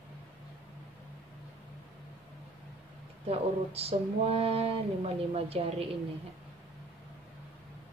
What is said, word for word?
Kita urut semua lima lima jari ini.